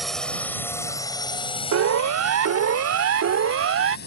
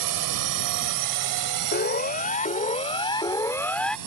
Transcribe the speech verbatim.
(no speech)